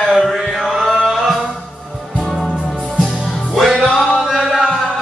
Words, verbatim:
Carry on with all that I